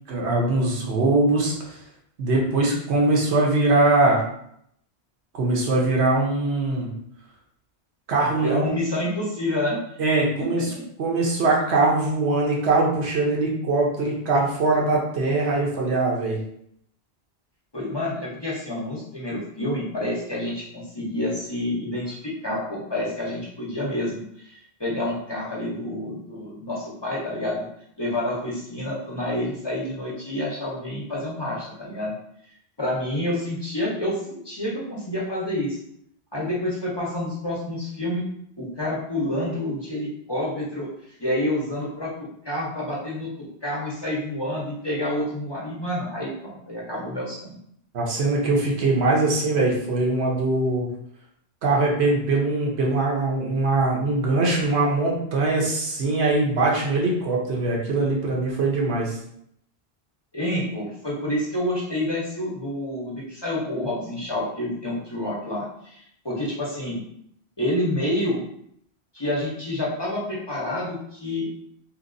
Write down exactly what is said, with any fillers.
alguns roubos. Depois começou a virar, começou a virar um Virar carro, uma missão impossível, né? é, começou, começou a carro voando e carro puxando helicóptero e carro fora da terra. Aí eu falei, ah, velho. Foi- Mano, é porque assim, ó, nos primeiros filmes, parece que a gente conseguia se identificar, pô. Parece que a gente podia mesmo pegar um carro ali do, do nosso pai, tá ligado? Levar na oficina, tunar ele, sair de noite e achar alguém e fazer um racha, tá ligado? Pra mim, eu sentia, eu sentia que eu conseguia fazer isso. Aí depois foi passando os próximos filmes, o cara pulando de helicóptero, e aí usando o próprio carro para bater no outro carro e sair voando e pegar outro no ar. E, mano, aí pronto, aí acabou meu sonho. A cena que eu fiquei mais assim, velho, foi uma do carro é pego pelo, um, pelo uma, uma- um gancho numa montanha assim, aí bate no helicóptero, velho. Aquilo ali pra mim foi demais. Hein, pô, foi por isso que eu gostei desse, do, do que saiu com o Hobbs e Shaw, que ele tem um T-Rock lá. Porque, tipo assim, ele meio que a gente já estava preparado que